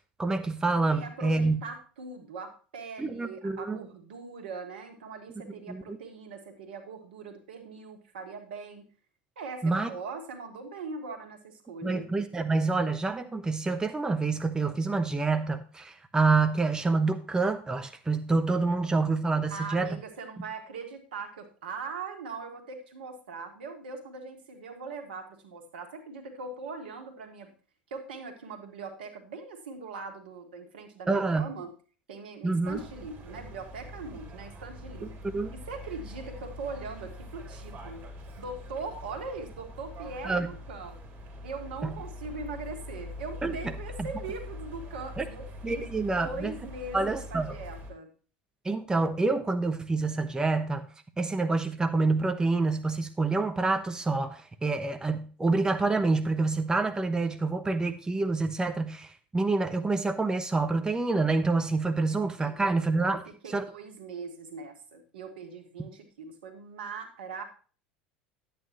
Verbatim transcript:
Como é que fala? Eh Reaproveitar tudo, a pele, a Uhum. gordura, né, então ali você teria Uhum. proteína, você teria a gordura do pernil, que faria bem. É, você Ma ó, você mandou bem agora nessa escolha, Mai hein. pois é, mas olha, já me aconteceu teve uma vez que eu te eu fiz uma dieta, ah, que é chama Dukan, eu acho que to to todo mundo já ouviu falar dessa Ah, dieta. amiga, você não vai acreditar que eu ai não, eu vou ter que te mostrar. Meu Deus, quando a gente se vê, eu vou levar pra te mostrar. Você acredita que eu tô olhando pra minha que eu tenho aqui uma biblioteca bem, assim, do lado do da em frente da minha Hã. cama, tem mi minha estante Uhum. de livro, né, biblioteca é muito, né, estante de livro. Uhum. E você acredita que eu tô olhando aqui para o título, doutor olha isso, doutor Pierre Hã. Ducan, eu não consigo emagrecer. Eu tenho esse livro do Ducan e eu fiz Menina, dois meses olha essa só. dieta. Então, eu quando eu fiz essa dieta, esse negócio de ficar comendo proteína, se você escolher um prato só, eh eh, obrigatoriamente, porque você tá naquela ideia de que eu vou perder quilos, etcétera. Menina, eu comecei a comer só proteína, né, então, assim, foi presunto, foi a carne, foi Então, eu fiquei só dois meses nessa, e eu perdi vinte quilos, foi mara